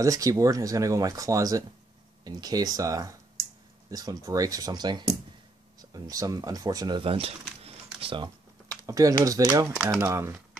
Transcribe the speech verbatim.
This keyboard is going to go in my closet in case uh, this one breaks or something, in some unfortunate event. So, hope you enjoyed this video, and um,